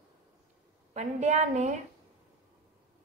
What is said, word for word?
पंड्या ने